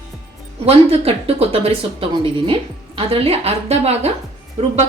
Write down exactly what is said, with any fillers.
ಒಂದು ಕಟ್ಟು ಕೊತ್ತಂಬರಿ ಸೊಪ್ಪು ತೊಗೊಂಡಿದ್ದೀನಿ. ಅದರಲ್ಲಿ ಅರ್ಧ ಭಾಗ ರುಬ್ಬ